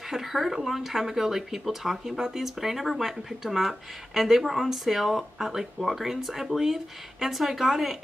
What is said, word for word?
had heard a long time ago like people talking about these, but I never went and picked them up, and they were on sale at like Walgreens, I believe, and so I got it.